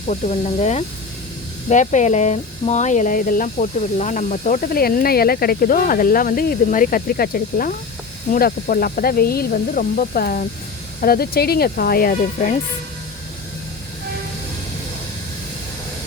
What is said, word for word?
போட்டு விடணுங்க. வேப்ப இலை, மா இலை இதெல்லாம் போட்டு விடலாம். நம்ம தோட்டத்தில் என்ன இலை கிடைக்குதோ அதெல்லாம் வந்து இது மாதிரி கத்திரிக்காய் செடிக்கெலாம் மூடாக்கு போடலாம். அப்போ தான் வெயில் வந்து ரொம்ப ப அதாவது செடிங்க காயாது ஃப்ரெண்ட்ஸ்.